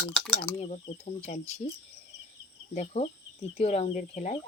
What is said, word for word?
হয়েছি। আমি আবার প্রথম চালছি। দেখো তৃতীয় রাউন্ডের খেলায়